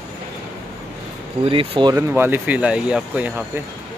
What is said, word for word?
पूरी फॉरेन वाली फील आएगी आपको यहाँ पे।